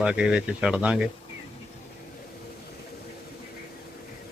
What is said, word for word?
ਪਾ ਕੇ ਵਿੱਚ ਛੱਡ ਦਾਂਗੇ।